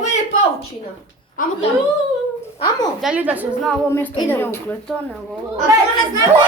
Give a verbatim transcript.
Ovo je paučina. Amo tamo. Amo. Da li da se zna ovo mjesto nije ukleto, nego ovo...